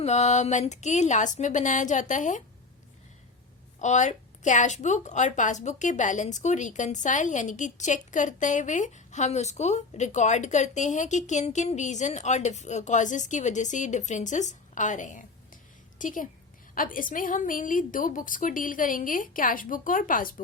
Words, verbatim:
Month के last में बनाया जाता है और कैश बुक और पासबुक के बैलेंस को रिकंसाइल यानी कि चेक करते हुए हम उसको रिकॉर्ड करते हैं कि किन किन रीजन और कॉजेस की वजह से ये डिफरेंसेस आ रहे हैं। ठीक है, अब इसमें हम मेनली दो बुक्स को डील करेंगे, कैश बुक और पासबुक।